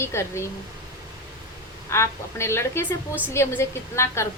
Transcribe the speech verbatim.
कर रही हूँ। आप अपने लड़के से पूछ लिए मुझे कितना कर